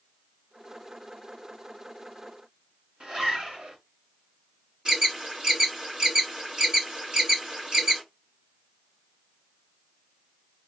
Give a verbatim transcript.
(no speech)